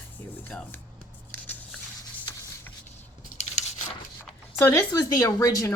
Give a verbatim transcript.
Here we go. So this was the original